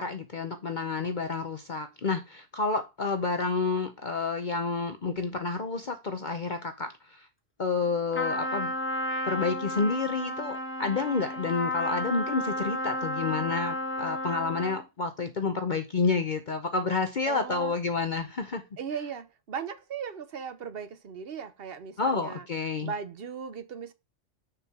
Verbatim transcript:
gitu ya untuk menangani barang rusak. Nah, kalau, eee, barang, eee, yang mungkin pernah rusak terus akhirnya Kakak, eee, apa, perbaiki sendiri itu ada nggak? Dan kalau ada mungkin bisa cerita tuh gimana, eee, pengalamannya waktu itu memperbaikinya gitu, apakah berhasil atau Oh, gimana? iya iya, banyak sih yang saya perbaiki sendiri ya, kayak misalnya Oh, oke. baju gitu mis